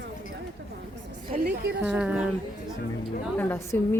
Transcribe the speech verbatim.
കണ്ടോ സ്വിമ്മിംഗ്